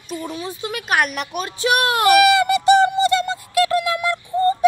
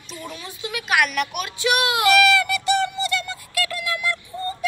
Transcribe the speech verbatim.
তরমুজ তুমি কান্না করছো? আমি তরমুজ আমাকে কেটো না, আমার খুব